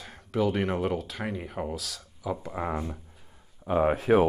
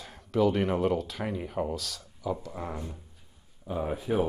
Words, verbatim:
building a little tiny house up on a hill